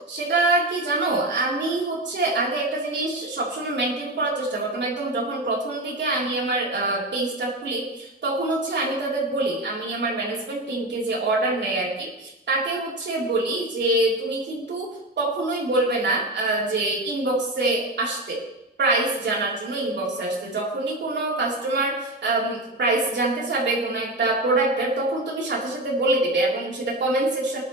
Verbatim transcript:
সেটা কি জানো? আমি হচ্ছে আগে একটা জিনিস সবসময় মেনটেন করার চেষ্টা করতাম। একদম যখন প্রথম দিকে আমি আমার পেজটা খুলি, তখন হচ্ছে আমি তাদের বলি, আমি আমার ম্যানেজমেন্ট টিমকে যে অর্ডার নেয় আর কি, তাকে হচ্ছে বলি যে তুমি কিন্তু কখনোই বলবে না আহ, যে ইনবক্সে আসতে, প্রাইস জানার জন্য ইনবক্সে আসতে। যখনই কোনো কাস্টমার প্রাইস জানতে চাবে কোনো একটা প্রোডাক্টের, তখন তুমি সাথে সাথে বলে দিবে এবং সেটা কমেন্ট সেকশন